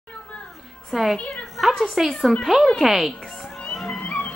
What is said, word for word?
Say, I just ate some pancakes.